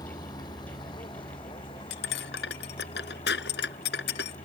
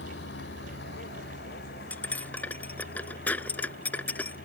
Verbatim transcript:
(no speech)